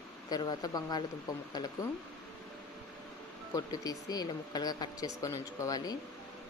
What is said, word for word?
తర్వాత బంగాళదుంప ముక్కలకు పొట్టు తీసి ఇలా ముక్కలుగా కట్ చేసుకొని ఉంచుకోవాలి.